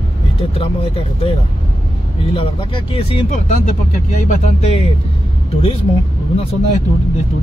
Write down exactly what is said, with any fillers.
este tramo de carretera. Y la verdad que aquí sí es importante porque aquí hay bastante turismo, una zona de, tur de turismo.